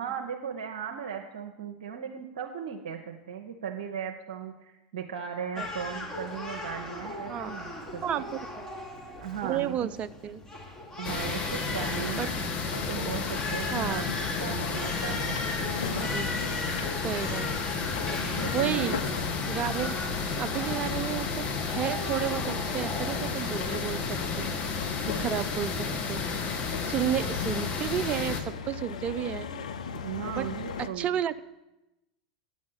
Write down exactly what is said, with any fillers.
हाँ देखो रे, हाँ मैं रैप सॉन्ग सुनती हूँ, लेकिन सब नहीं कह सकते हैं कि सभी रैप सॉन्ग बेकार हैं, सॉन्ग सभी में गाने हैं, तो ऐसा हाँ नहीं बोल हाँ सकते। बिल्कुल, नहीं हाँ बोल कुछ सकते। हाँ कुछ गाने हैं बट जो बहुत अच्छे हैं, हाँ, जो गानों को बता सकते हैं, तो वही है। सही बात। वही गाने, अभी के गाने में मतलब है थोड़े बहुत अच्छे, ऐसे नहीं कि तुम बुरे बोल सकते कि खराब बोल सकते। सुनने सुनते भी है, सब कुछ सुनते भी है, हाँ बट बिल्कुल। अच्छे भी लगते